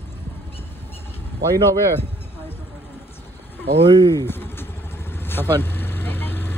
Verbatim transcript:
Why not where? Oi, have fun.